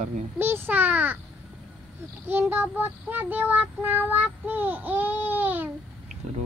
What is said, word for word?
Bisa. Bikin robotnya diwarna-warniin.